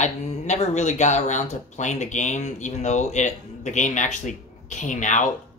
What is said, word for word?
I never really got around to playing the game, even though it the game actually came out